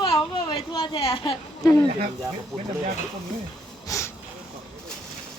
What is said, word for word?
ว่าว่าไปทั่วแท้